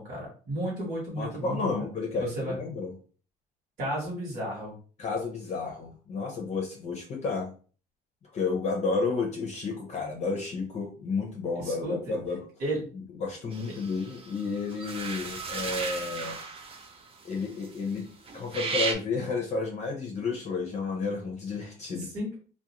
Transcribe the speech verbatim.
Cara, muito, muito, muito, Qual o muito nome? bom. Podcast, Você não vai. lembro? Caso Bizarro. Caso Bizarro. Nossa, eu vou, vou escutar. Porque eu adoro o o Chico, cara. Adoro o Chico. Muito bom. Adoro, adoro, Escute. adoro. Ele. Gosto muito dele. E ele. é, ele, ele, ele consegue trazer as histórias mais esdrúxulas de uma maneira muito divertida. Sim.